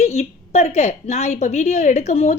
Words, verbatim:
இப்போ இருக்க நான் இப்போ வீடியோ எடுக்கும் போது